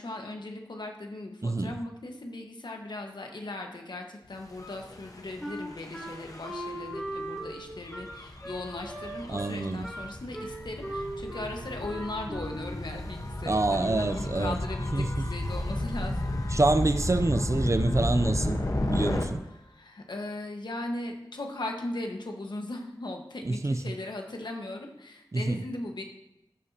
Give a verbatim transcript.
Şu an öncelik olarak dediğim gibi Hı hı. fotoğraf makinesi, bilgisayar biraz daha ileride. Gerçekten burada sürdürebilirim belli şeyleri, başarılı burada işlerimi yoğunlaştırırım. O süreçten Anladım. sonrasında isterim. Çünkü ara sıra oyunlar da oynuyorum yani bilgisayarımda. A! Hani Evet, onu evet. kaldırabilecek düzeyde olması lazım. Şu an bilgisayarın nasıl? RAM'i falan nasıl? Biliyor musun? Ee, Yani çok hakim değilim. Çok uzun zaman oldu. Teknik şeyleri hatırlamıyorum. Deniz'in de bu bir